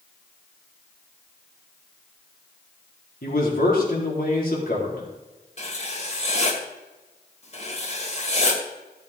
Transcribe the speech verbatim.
He was versed in the ways of government.